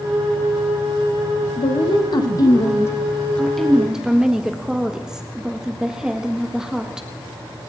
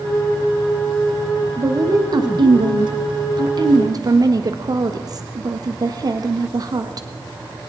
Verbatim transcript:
The women of England are eminent for many good qualities, both of the head and of the heart.